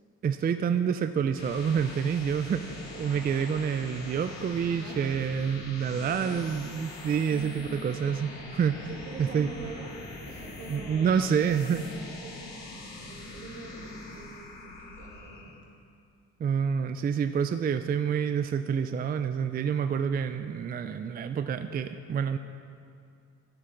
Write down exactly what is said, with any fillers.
Estoy tan desactualizado con el tenis, yo me quedé con el Djokovic, el Nadal, sí, ese tipo de cosas. Estoy, no sé. Ah, sí, sí, por eso te digo, estoy muy desactualizado en ese sentido. Yo me acuerdo que en la, en la época que, bueno,